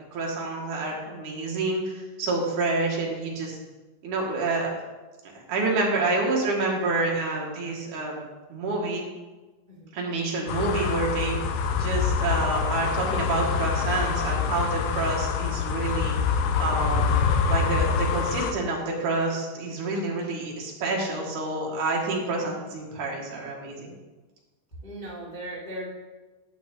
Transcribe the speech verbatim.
croissants are amazing, so fresh, and you just, you know, uh, I remember, I always remember uh, this um, movie, animation movie, where they just uh, are talking about croissants and how the crust is really um, like the, the consistence of the crust is really, really special. So I think croissants in Paris are amazing. No, they're they're